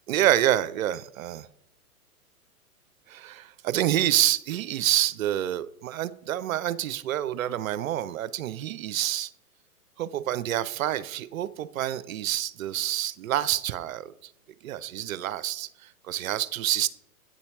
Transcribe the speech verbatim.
Yeah, yeah, yeah. Uh, I think he's he is the my aunt, that my auntie is well older than my mom. I think he is Hopopan. There are five. He, Hopopan is the s- last child. Yes, he's the last because he has two sisters.